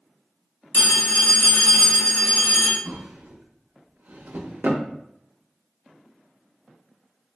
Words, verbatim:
(no speech)